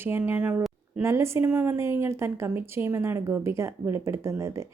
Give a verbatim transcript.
ചെയ്യാൻ ഞാൻ അവളോട് നല്ല സിനിമ വന്നു കഴിഞ്ഞാൽ താൻ കമ്മിറ്റ് ചെയ്യുമെന്നാണ് ഗോപിക വെളിപ്പെടുത്തുന്നത്.